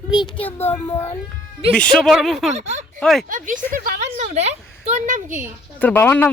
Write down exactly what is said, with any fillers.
বিশ্ববর্মন বিশ্ববর্মন ওই বিশ্বর বাবার নাম রে তোর নাম কি তোর বাবার নাম